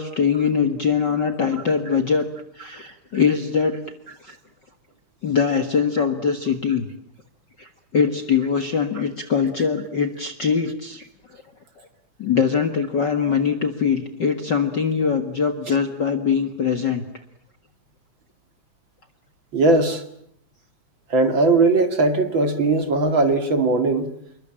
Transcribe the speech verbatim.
staying in Ujjain on a tighter budget is that the essence of the city, its devotion, its culture, its streets doesn't require money to feel. It's something you absorb just by being present. Yes, and I'm really excited to experience Mahakaleshwar morning